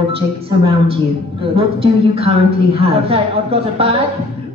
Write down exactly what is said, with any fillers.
Objects around you. Good. What do you currently have? Okay, I've got a bag.